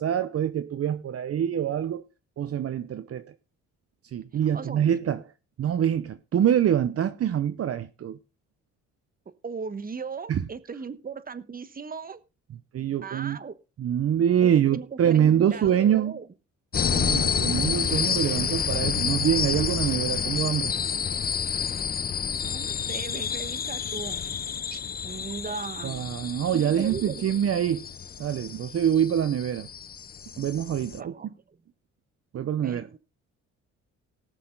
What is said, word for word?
pasar, puede que tú veas por ahí o algo, o se malinterprete. Sí, y ya O sea, tienes esta. No, venga, tú me levantaste a mí para esto. obvio, esto es importantísimo. Y yo con Ah, un uno bello, tiene que estar tremendo enterado de sueño, todo. tremendo sueño me levantan para eso. No, bien, hay algo en la nevera, tengo hambre. No sé, ve y revisa tú. Anda. Ah, no, ya deja ese chisme ahí. Dale, entonces yo voy para la nevera. Nos vemos ahorita. Voy para la nevera. Ok.